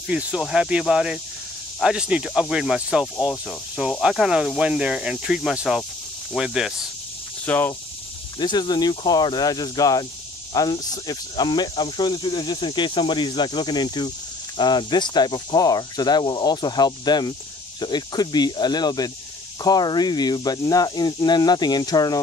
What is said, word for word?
feel so happy about it. I just need to upgrade myself also. So I kind of went there and treat myself with this. So this is the new car that I just got. I'm, if, I'm, I'm showing this video just in case somebody's like looking into uh, this type of car. So that will also help them. So it could be a little bit car review, but not in, nothing internal.